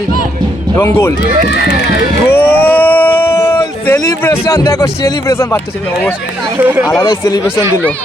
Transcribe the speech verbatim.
এবং গোল গোল সেলিব্রেশন দেখো সেলিব্রেশন বাচ্চা ছিল অবশ্যই আলাদাই সেলিব্রেশন দিল